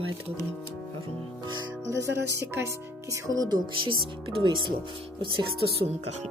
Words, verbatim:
методом. Але зараз якась, якийсь холодок, щось підвисло у цих стосунках.